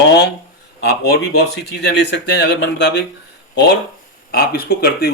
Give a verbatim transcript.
लौंग, आप और भी बहुत सी चीज़ें ले सकते हैं अगर मन मुताबिक, और आप इसको करते